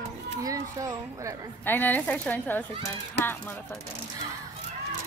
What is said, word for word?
You didn't show, whatever. I know, they start showing to us six months. Hot motherfucker.